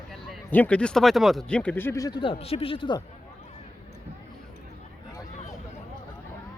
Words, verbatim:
Дімка, іди ставай томати. Дімка, біжи, біжи туди, біжи, біжи туди.